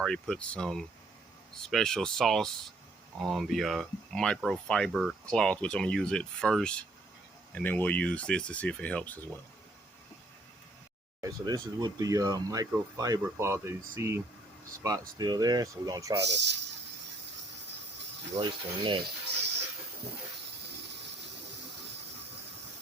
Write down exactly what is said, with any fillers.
already put some special sauce on the uh, microfiber cloth, which I'm gonna use it first, and then we'll use this to see if it helps as well. Okay, so this is with the uh, microfiber cloth. That you see spot still there, so we're gonna try to erase the neck.